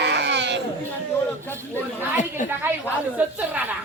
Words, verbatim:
நாய்க்கு இந்த காய் வாழ செத்துறாடா